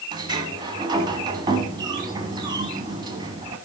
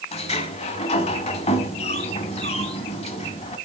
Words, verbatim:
(no speech)